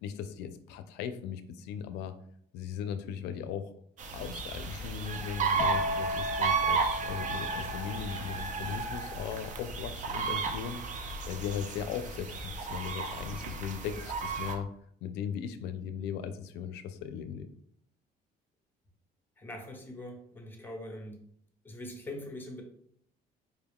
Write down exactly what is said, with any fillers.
nicht, dass sie jetzt Partei für mich beziehen, aber sie sind natürlich, weil die auch aus der alten Schule sind, aus aus der Medien des Journalismus äh, aufgewachsen und Religion, äh, die halt sehr auch sehr traditionell ist eigentlich. Deswegen deckt sich das mehr mit dem, wie ich mein Leben lebe, als es wie meine Schwester ihr Leben lebt. Ja, nachvollziehbar. Und ich glaube, so wie es klingt für mich so ein bisschen